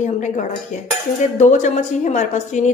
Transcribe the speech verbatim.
हमने गाढ़ा किया है क्योंकि दो चम्मच ही हमारे पास चीनी